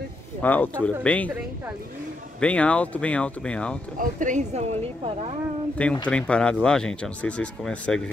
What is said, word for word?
Olha a altura, bem, bem alto, bem alto, bem alto. Olha o trenzão ali parado. Tem um trem parado lá, gente, eu não sei se vocês conseguem ver.